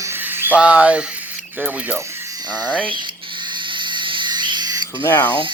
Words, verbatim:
five. There we go. All right. So now